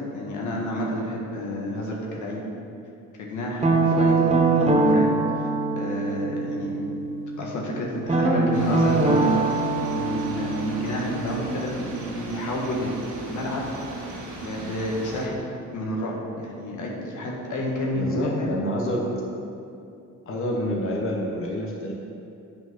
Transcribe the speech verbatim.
يعني أنا أنا عامةً أنا باحب الهازارد كلاعب كجناح فايق مرعب. آآ يعني أصلًا فكرة إن خلّي بالك إن هازارد من من الجناح اللي في الأول كده بيحوّل الملعب ل لساحة من الرعب، يعني أي حد أيًا كان مين بالضبط، قدّامه يعني هازارد هازارد من اللعيبة القليلة في التاريخ